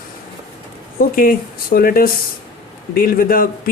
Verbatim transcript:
Okay, so let us deal with the